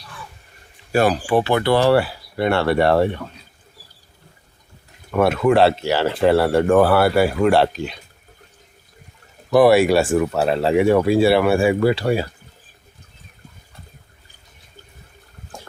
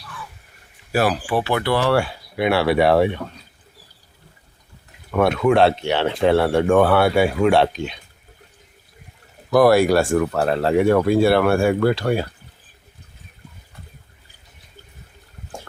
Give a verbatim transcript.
એમ પોપટો આવે ઘણા બધા આવે જો અમારે હુડાકીએ આને પહેલાં તો ડોહા હતા હુડાકીએ બહુ એકલા સુરપારા લાગે જો પિંજરામાં થાય બેઠો અહીંયા